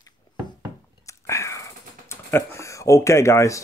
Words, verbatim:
Okay, guys,